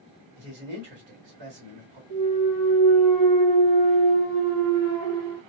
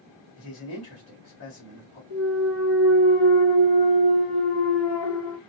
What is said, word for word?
It is an interesting specimen of pop.